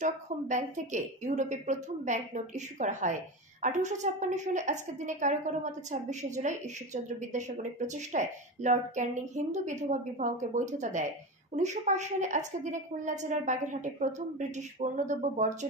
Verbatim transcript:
Stockholm bank থেকে ইউরোপে প্রথম ব্যাংক নোট ইস্যু করা হয়। আঠারোশো ছাপ্পান্ন সালে আজকের দিনে কারো কারো মতে ছাব্বিশে জুলাই ঈশ্বরচন্দ্র বিদ্যাসাগরের প্রচেষ্টায় লর্ড ক্যানিং হিন্দু বিধবা বিবাহকে বৈধতা দেয়। উনিশশো পাঁচ সালে আজকের দিনে খুলনা জেলার বাগেরহাটে প্রথম ব্রিটিশ পণ্যদ্রব্য বর্জ্য